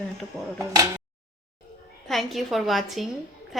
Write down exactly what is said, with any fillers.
একটা পরোটা। Thank you for watching.